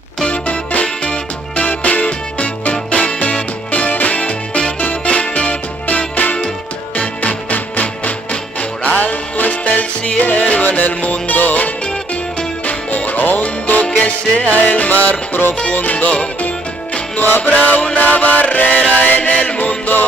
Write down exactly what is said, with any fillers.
Cielo en el mundo, por hondo que sea el mar profundo, no habrá una barrera en el mundo